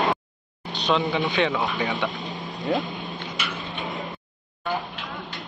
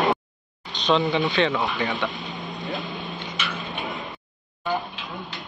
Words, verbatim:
Son kan fan off dengan tak?